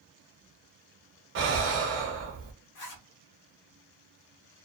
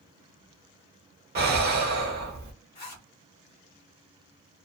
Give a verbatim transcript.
(no speech)